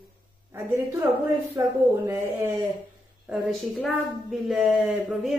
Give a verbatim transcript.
addirittura pure il flacone è riciclabile, proviene